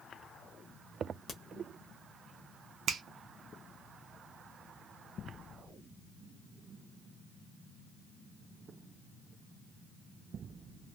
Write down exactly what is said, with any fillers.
(no speech)